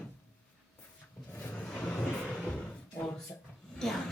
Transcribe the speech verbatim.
Olursa. Yani.